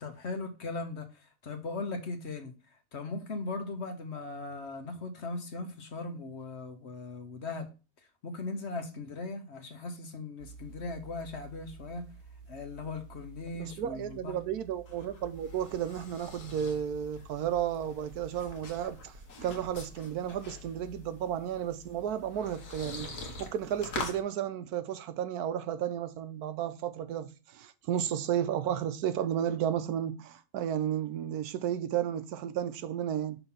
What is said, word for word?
طب حلو الكلام ده. طيب بقول لك ايه تاني؟ طب ممكن برضو بعد ما ناخد خمس ايام في شرم و... و... ودهب، ممكن ننزل على اسكندرية، عشان حاسس ان اسكندرية اجواء شعبية شوية، اللي هو بس الكورنيش لا يا اما تبقى والبحر. بعيدة ومرهقة الموضوع كده، ان احنا ناخد آه، القاهرة وبعد كده شرم ودهب، كان نروح على اسكندرية. انا بحب اسكندرية جدا طبعا يعني، بس الموضوع هيبقى مرهق يعني. ممكن نخلي اسكندرية مثلا في فسحة تانية او رحلة تانية مثلا بعدها بفترة كده، في في نص الصيف او في اخر الصيف قبل ما نرجع مثلا، آه، يعني الشتاء يجي تاني ونتسحل تاني في شغلنا يعني.